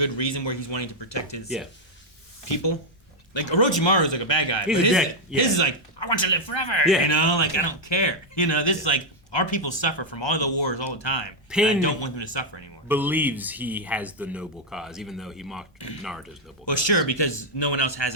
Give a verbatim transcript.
good reason where he's wanting to protect his yeah. people. Like, Orochimaru is like a bad guy. He's but a his, dick. Yeah. His is like, I want you to live forever. Yeah. You know, like, I don't care. You know, this yeah. is like, our people suffer from all the wars all the time. Pain I don't want them to suffer anymore. Believes he has the noble cause, even though he mocked Naruto's noble well, cause. Well, sure, because no one else has